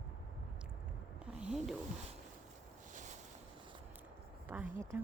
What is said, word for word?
ถ่ายให้ดูปลาเห็ดทั้ง